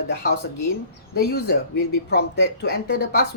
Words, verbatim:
the house again, the user will be prompted to enter the password